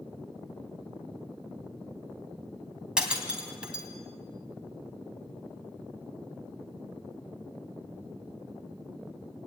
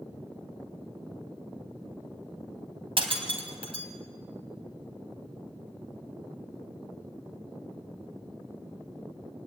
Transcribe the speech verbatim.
(no speech)